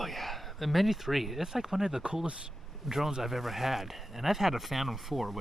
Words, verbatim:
Oh yeah, the Mini three, it's like one of the coolest drones I've ever had. And I've had a Phantom four,